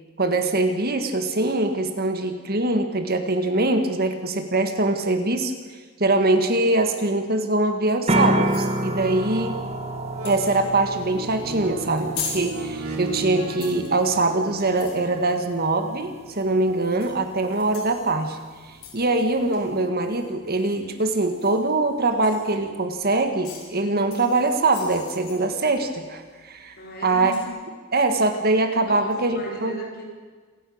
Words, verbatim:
Quando é serviço, assim, em questão de clínica, de atendimentos, né, que você presta um serviço, geralmente as clínicas vão abrir aos sábados. E daí, essa era a parte bem chatinha, sabe? Porque eu tinha que, ir aos sábados, era, era das nove, se eu não me engano, até uma hora da tarde. E aí, o meu, meu marido, ele, tipo assim, todo o trabalho que ele consegue, ele não trabalha sábado, é de segunda a sexta. Ah, é? Ai, é, só que daí acacaba que a Nossa, gente mas não. ele aqui.